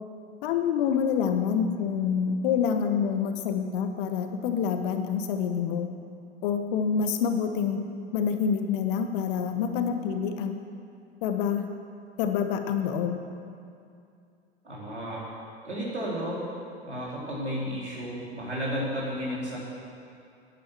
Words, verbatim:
Paano mo malalaman kung kailangan mong magsalita para ipaglaban ang sarili mo o kung mas mabuting manahimik na lang para mapanatili ang kaba kababaang loob? Ah, ganito 'no, ah, kapag may issue, mahalagang tanungin ang